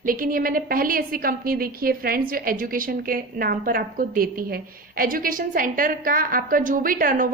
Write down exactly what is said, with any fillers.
लेकिन ये मैंने पहली ऐसी कंपनी देखी है फ्रेंड्स जो एजुकेशन के नाम पर आपको देती है। एजुकेशन सेंटर का आपका जो भी टर्नओवर